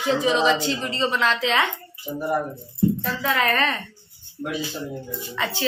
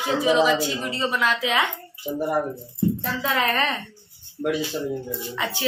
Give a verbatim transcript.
जो लोग अच्छी वीडियो बनाते हैं चंदर आ गए चंदर आए हैं बड़ी अच्छी